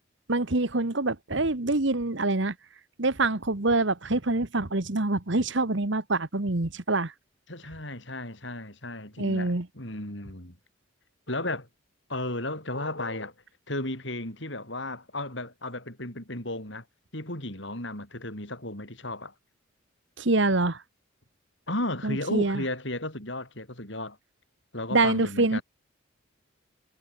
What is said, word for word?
บางทีคนก็แบบเอ้ยได้ยินอะไรนะได้ฟัง cover แล้วแบบเฮ้ยพอได้ฟังออริจินอลแบบเฮ้ยชอบอันนี้มากกว่าก็มีใช่ปะล่ะใช่ใช่ใช่ใช่ใช่จเอริงแหละออืมแล้วแบบเออแล้วจะว่าไปอ่ะเธอมีเพลงที่แบบว่าเอาแบบเอาแบบเป็นเป็นเป็นเป็นวงนะที่ผู้หญิงร้องนำอ่ะเธอเธอมีสักวงไหมที่ชอบอ่ะเคลียร์เหรออ๋อเควลียร์โอ้งเคลียร์เคลียร์เคลียร์ก็สุดยอดเคลียร์ก็สุดยอดเราก็ดาวฟังอินโดฟินอยู่เหมือนกัน